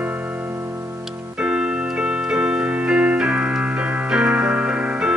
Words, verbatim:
(no speech)